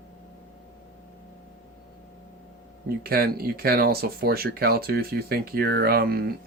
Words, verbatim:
You can you can also force your Cal to if you think you're um,